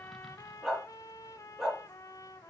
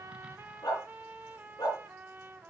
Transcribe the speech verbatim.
(no speech)